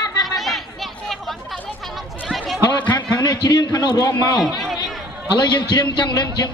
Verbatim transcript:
เออขังขังในจีนขันเอารอมเมาอะไรยังจีนจังเล่นจีน